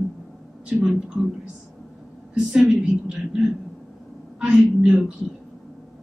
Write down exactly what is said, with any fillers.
to run for Congress, because so many people don't know. I had no clue.